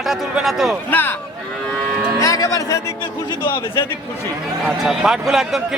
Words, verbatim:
কাটা তুলবে না তো? না, একেবারে যেদিক খুশি তো হবে, যেদিক খুশি। আচ্ছা, পাটগুলো একদম